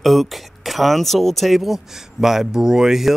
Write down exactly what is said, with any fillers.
oak console table by Broyhill.